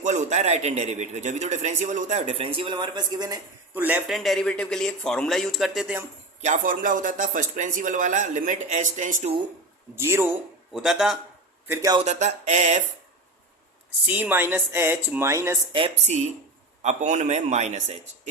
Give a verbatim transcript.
Equal होता है right hand derivative, जब भी तो डिफरेंशिएबल होता है, डिफरेंशिएबल हमारे पास गिवन है। तो लेफ्ट हैंड डेरिवेटिव के लिए एक फॉर्मूला यूज करते थे हम, क्या फॉर्मूला होता था, फर्स्ट प्रिंसिपल वाला, limit S tense to zero होता था, फिर क्या होता था, F C minus H minus F C upon में माइनस एच।